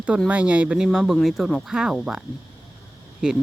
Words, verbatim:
ต้นไม้ใหญ่บัดนี้มาเบิ่งในต้นมะพร้าวบาดนี้เห็น